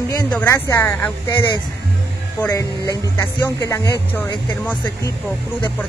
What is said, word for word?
Viendo, gracias a ustedes por el, la invitación que le han hecho este hermoso equipo Club Deportivo.